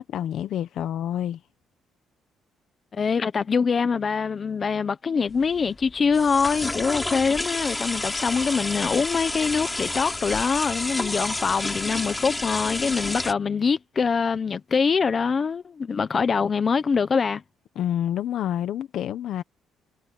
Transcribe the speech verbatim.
Bắt đầu nhảy việc rồi. Ê, bà tập yoga mà bà bà bật cái nhạc miếng nhạc chill chill thôi, kiểu ok lắm á. Rồi xong mình tập xong cái mình uống mấy cái nước để tót rồi đó, rồi cái mình dọn phòng chừng năm mười phút rồi cái mình bắt đầu mình viết uh, nhật ký rồi đó. Mình bật khởi đầu ngày mới cũng được các bà. Ừ, đúng rồi, đúng kiểu mà